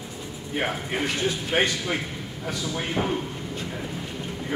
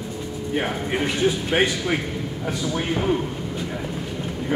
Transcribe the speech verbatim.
Yeah, it is just basically, that's the way you move. Okay.